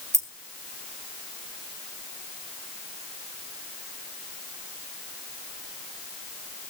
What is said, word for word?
(no speech)